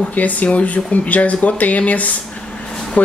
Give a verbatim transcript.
Porque assim, hoje eu já esgotei as minhas